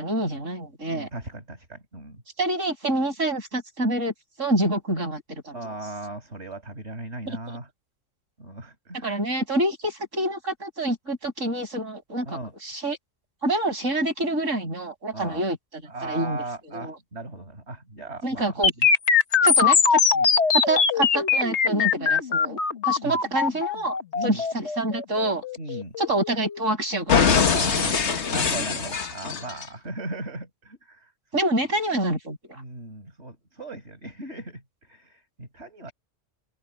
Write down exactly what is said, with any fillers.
ミニじゃないので、確かに確かに。うん。ふたりで行ってミニサイズふたつ食べると地獄が待ってる感じです。ああ、それは食べられないな。うん。だからね、取引先の方と行くときに、その、なんか、し食べ物シェアできるぐらいの仲の良い方だったらいいんですけど。なるほどな。あ、じゃあ。なんかこう、ちょっとね、かた、かた、えっと、なんていうかな、その、かしこまった感じの取引先さんだと、うん、ちょっとお互い当惑しちゃうかもしれない。あ、まあ。でもネタにはなると思う。うん、そう、そうですよね。ネタには